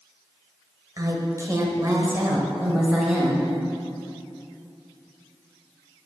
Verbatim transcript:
I can't last out unless I am.